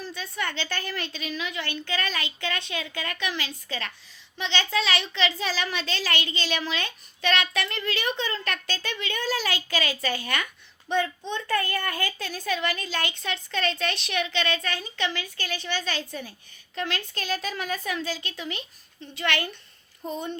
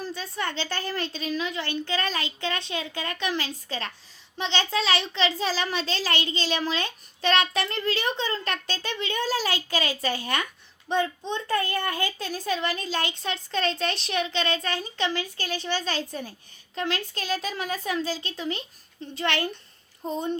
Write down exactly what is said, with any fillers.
तुमचं स्वागत आहे मैत्रिणींनो. जॉईन करा, लाईक करा, शेअर करा, कमेंट्स करा. मगाचा लाईव्ह कट झाला मध्ये लाईट गेल्यामुळे, तर आता मी व्हिडिओ करून टाकते, तर व्हिडिओला लाईक करायचं आहे. हा भरपूर ताई आहेत, त्यांनी सर्वांनी लाईक सर्च करायचं आहे, शेअर करायचं आहे आणि कमेंट्स केल्याशिवाय जायचं नाही. कमेंट्स केल्या तर मला समजेल की तुम्ही जॉईन होऊन